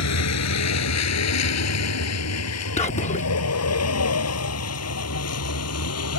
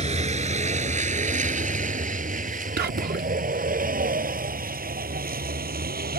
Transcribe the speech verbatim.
doubling.